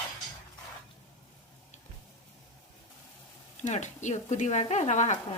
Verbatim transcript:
ನೋಡ್ರಿ ಈಗ ಕುದಿಯುವಾಗ ರವೆ ಹಾಕೋಣ.